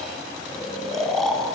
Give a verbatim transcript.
(no speech)